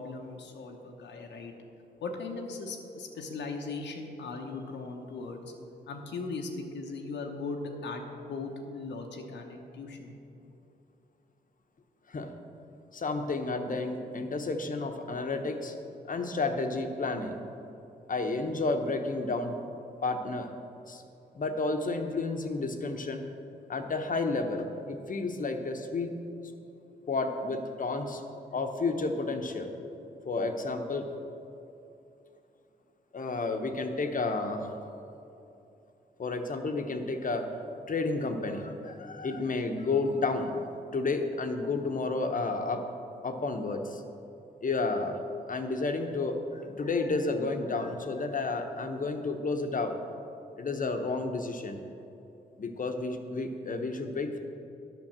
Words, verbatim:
problem solver guy, right? What kind of s- specialization are you drawn towards? I'm curious because you are good at both logic and intuition. Something at the in- intersection of analytics and strategy planning. I enjoy breaking down partners, but also influencing discussion at a high level. It feels like a sweet spot with tons of future potential. For example, uh, we can take a For example, we can take a trading company. It may go down today and go tomorrow uh, up up onwards. Yeah, I'm deciding to today it is uh, going down, so that I, I'm going to close it out. It is a wrong decision because we we uh, we should wait